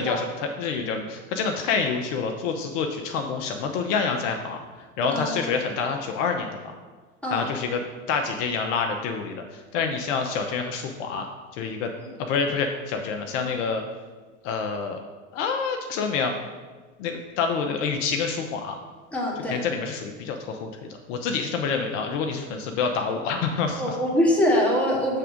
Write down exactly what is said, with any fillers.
叫什么？他日语叫他真的太优秀了，作词作曲唱功什么都样样在行。然后他岁数也很大，他九二年的吧，然后就是一个大姐姐一样拉着队伍里的。但是你像小娟和舒华，就是一个啊不是不是小娟了，像那个呃啊叫什么名？那个大陆那个雨琦跟舒华，嗯对，在里面是属于比较拖后腿的。我自己是这么认为的，如果你是粉丝不要打我。我我不是我我。